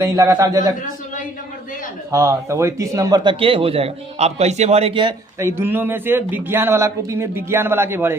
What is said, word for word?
कहीं लगातार जा जा हाँ तो वही तीस नंबर तक के हो जाएगा। आप कैसे भरे के है तो दोनों में से विज्ञान वाला कॉपी में विज्ञान वाला के भरे